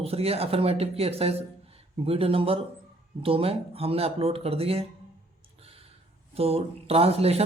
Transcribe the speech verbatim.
दूसरी है अफर्मेटिव की एक्सरसाइज वीडियो नंबर दो में हमने अपलोड कर दी है। तो ट्रांसलेशन